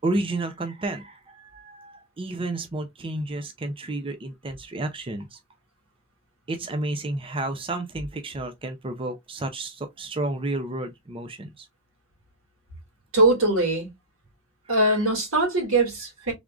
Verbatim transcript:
original content. Even small changes can trigger intense reactions. It's amazing how something fictional can provoke such st- strong real world emotions. Totally. Uh, nostalgia gives fiction